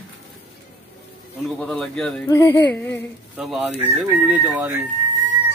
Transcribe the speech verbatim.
उनको पता लग गया, देख सब आ रही है, उंगलियां चबा रही।